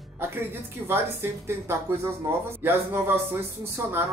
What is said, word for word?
Acredito que vale sempre tentar coisas novas e as inovações funcionaram